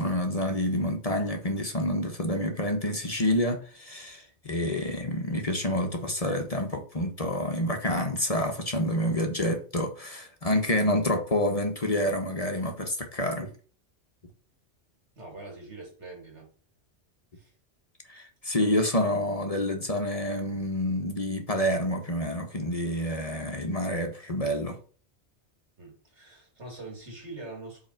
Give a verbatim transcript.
una zona di, di montagna, quindi sono andato dai miei parenti in Sicilia e mi piace molto passare il tempo appunto in vacanza, facendomi un viaggetto, anche non troppo avventuriero magari, ma per staccare. No, poi la Sicilia è splendida. Sì, io sono delle zone mm, di Palermo più o meno, quindi eh, il mare è proprio bello. Mm. Sono stato in Sicilia l'anno scorso.